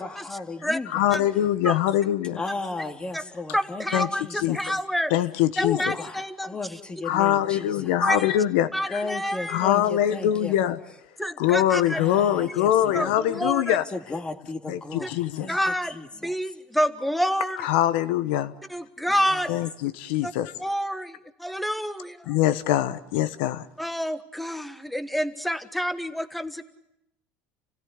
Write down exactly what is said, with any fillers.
Hallelujah. Hallelujah. Hallelujah. Ah, yes, Lord. From Thank you, Thank power you, to Jesus. Jesus. power. Thank you, The Oh, mighty Jesus. God. name of Glory to your name, Jesus. Hallelujah. Praise the Hallelujah. mighty Thank you, name. thank you, thank you. Hallelujah. To Glory, God glory, Ah, be yes, glory. the Lord. glory. Hallelujah. To God be the Thank you, To glory. Jesus. Thank you, God Jesus. be the glory. Hallelujah. To God Thank Yes. you, the Jesus. glory. Hallelujah. Yes, God. Yes, God. Oh God. And and so- Tommy, what comes